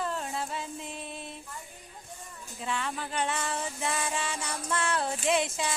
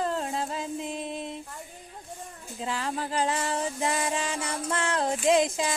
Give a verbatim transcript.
ಗ್ರಾಮಗಳ ಉದ್ಧಾರ ನಮ್ಮ ಉದ್ದೇಶ.